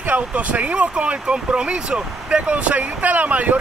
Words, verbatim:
Auto, seguimos con el compromiso de conseguirte la mayor